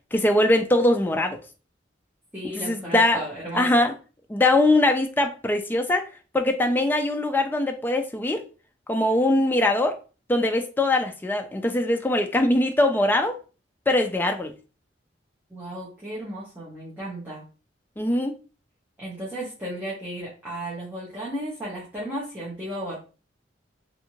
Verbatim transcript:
que se vuelven todos morados. Sí, los Entonces da, conozco, hermoso. ajá, da una vista preciosa porque también hay un lugar donde puedes subir, como un mirador, donde ves toda la ciudad. Entonces ves como el caminito morado, pero es de árboles. Wow, qué hermoso, me encanta. Ujú. Entonces tendría que ir a los volcanes, a las termas y a Antigua.